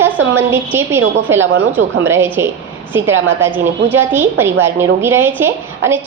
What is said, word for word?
સંબંધિત ચેપી રોગો ફેલાવાનું જોખમ રહે છે. શીતળા માતાજીની પૂજાથી પરિવાર નિરોગી રહે છે અને